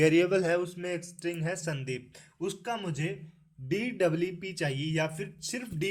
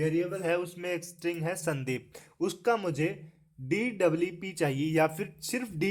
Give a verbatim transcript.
variable है, उसमें एक स्ट्रिंग है संदीप, उसका मुझे डी डब्ल्यू पी चाहिए या फिर सिर्फ डी